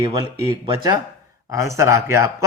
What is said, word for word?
केवल एक बचा, आंसर आके आपका